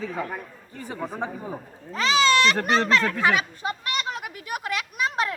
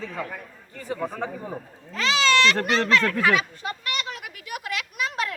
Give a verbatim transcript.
কি হইছে ঘটনা কি বলো? পিছে পিছে পিছে পিছে সব মায়াগুলোকে ভিডিও করে এক নম্বরে